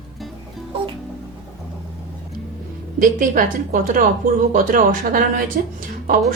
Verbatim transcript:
দেখতেই পাচ্ছেন কতটা অপূর্ব, কতটা অসাধারণ হয়েছে। অবশ্যই